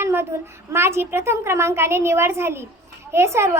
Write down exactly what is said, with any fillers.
मधून माझी प्रथम क्रमांकाने निवड झाली. हे सर्व